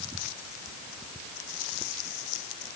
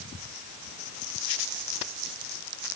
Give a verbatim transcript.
(no speech)